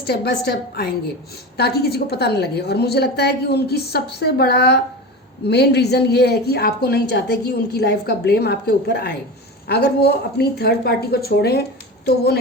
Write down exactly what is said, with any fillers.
Step by step आएंगे ताकि किसी को पता न लगे। और मुझे लगता है कि उनकी सबसे बड़ा मेन रीज़न ये है कि आपको नहीं चाहते कि उनकी लाइफ का ब्लेम आपके ऊपर आए। अगर वो अपनी थर्ड पार्टी को छोड़ें तो वो